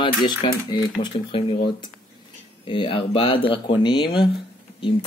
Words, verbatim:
יש כאן, כמו שאתם יכולים לראות, ארבעה דרקונים עם